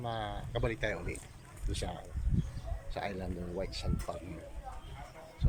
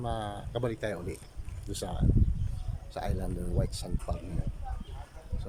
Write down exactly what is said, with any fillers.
Makabalik tayo ulit doon sa sa island ng White Sand Park. So